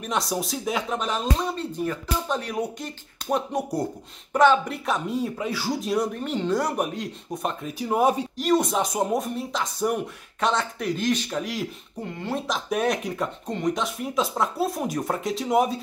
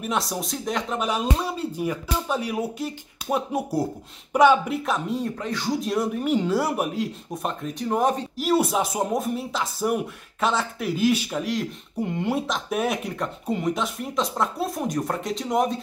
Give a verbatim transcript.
combinação, se der, trabalhar lambidinha, tanto ali low kick quanto no corpo, para abrir caminho, para ir judiando e minando ali o facrete nove e usar sua movimentação característica ali, com muita técnica, com muitas fintas, para confundir o facrete nove